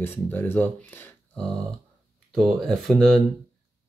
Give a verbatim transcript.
그래서 어, 또 F는